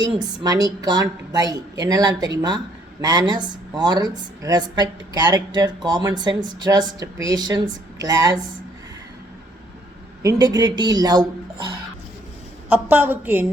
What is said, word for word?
Things money can't by என்னெல்லாம் தெரியுமா? Manners, morals, respect, character, common sense, trust, patience, class, integrity, love. அப்பாவுக்கு என்ன